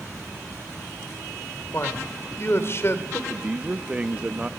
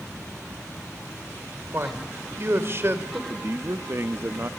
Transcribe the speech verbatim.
Fine. You have shed... But these are things that not...